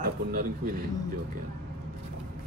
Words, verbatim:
ataupun naring queen joke.